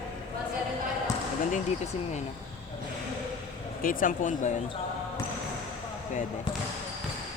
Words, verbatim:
Maganda yung dito sim ngayon. Kahit sampun ba yun? Pwede.